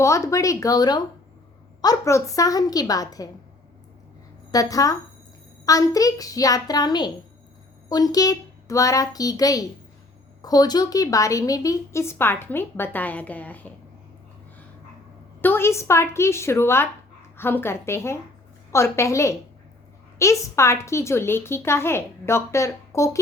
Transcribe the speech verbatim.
बहुत बड़े गौरव और प्रोत्साहन की बात है तथा अंतरिक्ष यात्रा में उनके द्वारा की गई खोजों के बारे में भी इस पाठ में बताया गया है। तो इस पाठ की शुरुआत हम करते हैं और पहले इस पाठ की जो लेखिका है डॉक्टर कोकी